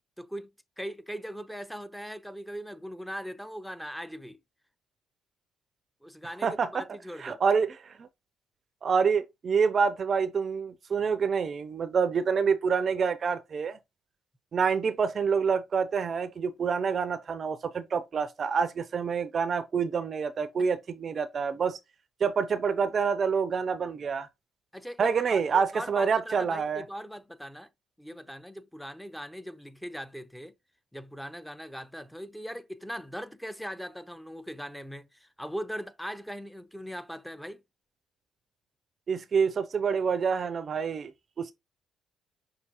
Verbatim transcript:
तो कुछ कई कई जगहों पे ऐसा होता है, कभी कभी मैं गुनगुना देता हूँ वो गाना आज भी। उस गाने की तो बात ही छोड़ दो। और और ये ये बात है भाई, तुम सुने हो कि नहीं? मतलब जितने भी पुराने गायकार थे, नाइंटी परसेंट लोग लग कहते हैं कि जो पुराना गाना था ना वो सबसे टॉप क्लास था। आज के समय में गाना कोई दम नहीं रहता है, कोई एथिक नहीं रहता है, बस चप्पड़-चप्पड़ करते रहता है लोग, गाना बन गया। अच्छा, है कि एक और नहीं? आज एक के और समय बात रैप बताना चल भाई, रहा है। एक और बात बताना। ये बताना, जब पुराने गाने जब लिखे जाते थे, जब पुराना गाना गाता था तो यार इतना दर्द कैसे आ जाता था उन लोगों के गाने में। अब वो दर्द आज कहीं नहीं, क्यों नहीं आ पाता है भाई? इसकी सबसे बड़ी वजह है ना भाई, उस